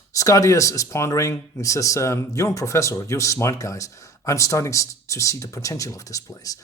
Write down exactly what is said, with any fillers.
Scotty is, is pondering. He says, um, you're a professor, you're smart guys. I'm starting to see the potential of this place.